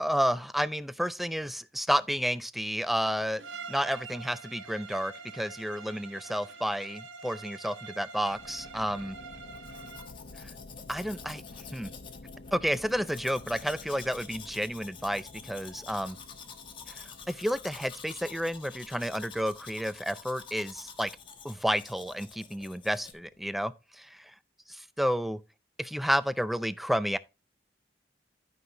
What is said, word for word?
Uh, I mean, the first thing is stop being angsty. Uh, not everything has to be grimdark because you're limiting yourself by forcing yourself into that box. Um, I don't. I. Hmm. Okay, I said that as a joke, but I kind of feel like that would be genuine advice because um, I feel like the headspace that you're in, whenever you're trying to undergo a creative effort, is like vital and keeping you invested in it. You know, so if you have like a really crummy